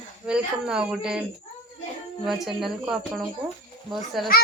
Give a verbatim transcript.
welcome ना गोटे नवा चैनल को आपन को बहुत सारा